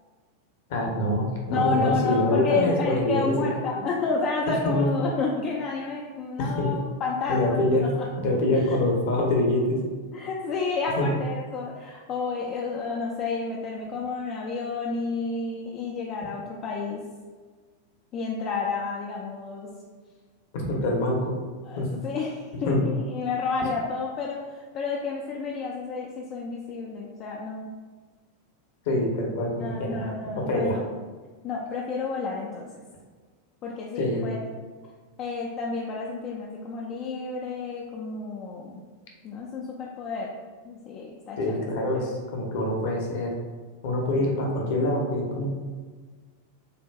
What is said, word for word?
Ah, no, No, tampoco no, así. no, Ahorita porque mismo parece que quedo aquí, muerta. O sea, o sea, como que nadie me, no, te da fantasma. pillas, te pillas con los fajos de billetes. Sí, aparte de eso, o, eh, o no sé, meterme como en un avión y, y llegar a otro país y entrar a, digamos, Del banco. sí, y me robaría todo, pero, pero ¿de qué me serviría si, soy- si soy invisible? O sea, no, Sí, tal cual, como no, que no, nada, no no, pega. prefiero, no, prefiero volar entonces, porque sí, Sí, pues eh, también para sentirme así como libre, como, no, es un superpoder, sí, está sí, chévere. claro, es como que uno puede ser, uno puede ir para cualquier lado, que es como